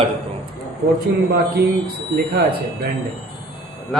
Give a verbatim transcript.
Fortune বা Kings লেখা আছে ব্র্যান্ডে।